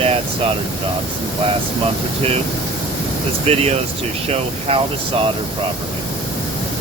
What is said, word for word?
Dad soldered jobs in the last month or two. This video is to show how to solder properly.